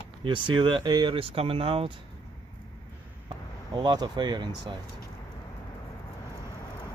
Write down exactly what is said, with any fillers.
You see the air is coming out, a lot of air inside.